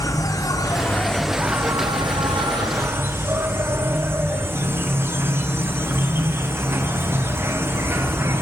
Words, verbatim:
(no speech)